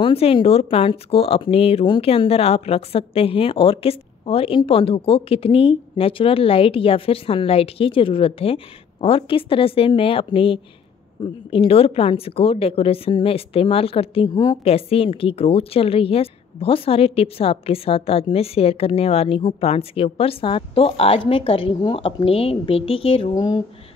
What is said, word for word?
कौन से indoor plants को अपने रूम के अंदर आप रख सकते हैं और किस और इन पौधों को कितनी नेचुरल लाइट या फिर सनलाइट की ज़रूरत है और किस तरह से मैं अपने इंडोर प्लांट्स को डेकोरेशन में इस्तेमाल करती हूँ, कैसी इनकी ग्रोथ चल रही है। बहुत सारे टिप्स आपके साथ आज मैं शेयर करने वाली हूँ प्लांट्स के ऊपर साथ। तो आज मैं कर रही हूँ अपने बेटी के रूम